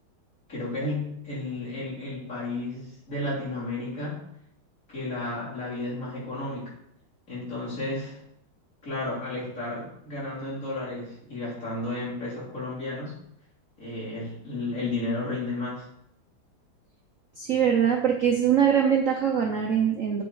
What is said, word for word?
Creo que es el, el, el- el país de Latinoamérica que la, la vida es más económica. Entonces, claro, al estar ganando en dólares y gastando en pesos colombianos, eh, el, el dinero rinde más. Sí, ¿verdad? Porque es una gran ventaja ganar en, en